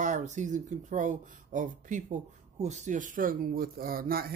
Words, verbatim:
virus. He's in control of people who are still struggling with uh, not